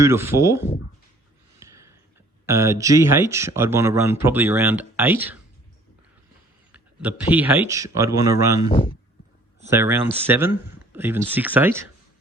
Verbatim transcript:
two to four. Uh, G H, I'd want to run probably around eight. The P H, I'd want to run, say, around seven, even six, eight.